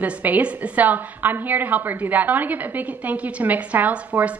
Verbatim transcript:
the space. So I'm here to help her do that. I want to give a big thank you to Mixtiles for